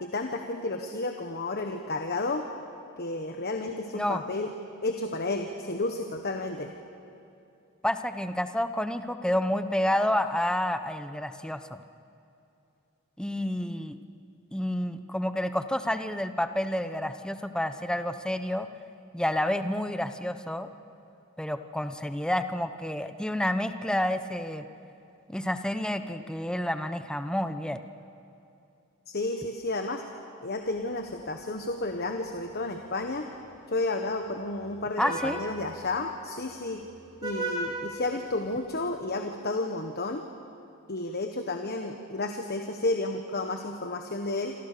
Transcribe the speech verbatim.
que tanta gente lo siga como ahora el encargado, que realmente es un no. papel hecho para él, se luce totalmente. Pasa que en Casados con Hijos quedó muy pegado a, a, a el gracioso. Y, y como que le costó salir del papel del gracioso para hacer algo serio y a la vez muy gracioso, pero con seriedad. Es como que tiene una mezcla de ese, esa serie que, que él la maneja muy bien. Sí, sí, sí. Además, ha tenido una aceptación súper grande, sobre todo en España. Yo he hablado con un, un par de ¿Ah, compañeros ¿sí? de allá. Sí, sí. Y, y se ha visto mucho y ha gustado un montón. Y de hecho también, gracias a esa serie, han buscado más información de él